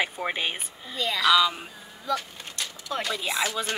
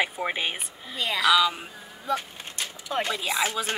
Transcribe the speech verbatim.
like four days. Yeah. Um, but, four days. But yeah, I wasn't